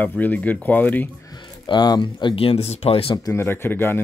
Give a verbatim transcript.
Have really good quality. Um, again, this is probably something that I could have gotten